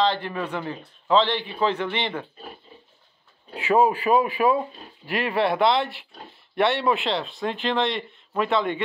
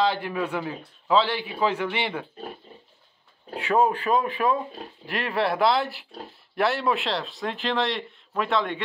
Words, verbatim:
Meus amigos, olha aí que coisa linda. Show, show, show, de verdade. E aí, meu chefe, sentindo aí muita alegria?